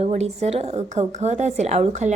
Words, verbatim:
वडी जर खवखवत असेल, आळू खाल्ल्या